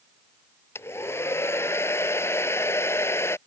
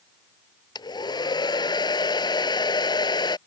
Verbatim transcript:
(no speech)